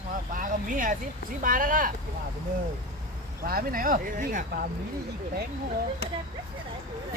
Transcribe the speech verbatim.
ปลาก็มีอ่ะสิสีบาทแล้วล่ะปลาไปเลยปลาไม่ไหนอ่ะนี่ปลามีอีกแตงโม